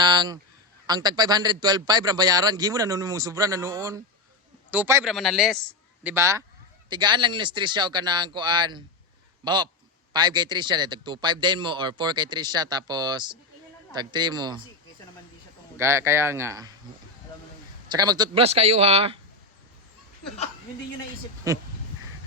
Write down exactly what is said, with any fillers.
ang ang tag five hundred twelve five ra bayaran gimo na nun mong sobra na noon. two five ra man na less, di ba? Tigaan lang ni Tricia o kanang kuan. Bawa five kay Tricia tag two five din mo or four kay Tricia tapos tag three mo. Kaya, kaya nga. Tsaka mag-toothbrush kayo ha. Hindi niyo naisip ko.